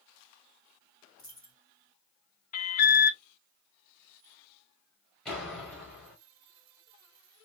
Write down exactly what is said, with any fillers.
(no speech)